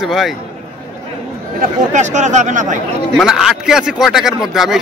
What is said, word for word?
ভাই এটা প্রকাশ করা যাবে না ভাই, মানে আটকে আছে কয় টাকার মধ্যে আমি